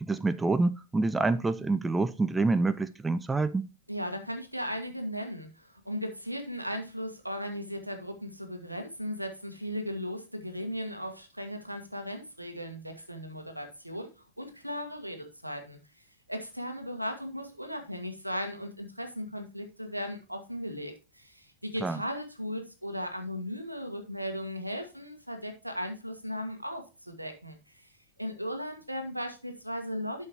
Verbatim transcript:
Gibt es Methoden, um diesen Einfluss in gelosten Gremien möglichst gering zu halten? Ja, da kann ich dir einige nennen. Um gezielten Einfluss organisierter Gruppen zu begrenzen, setzen viele geloste Gremien auf strenge Transparenzregeln, wechselnde Moderation und klare Redezeiten. Externe Beratung muss unabhängig sein und Interessenkonflikte werden offengelegt. Klar. Digitale Tools oder anonyme Rückmeldungen helfen, verdeckte Einflussnahmen aufzudecken. In Irland werden beispielsweise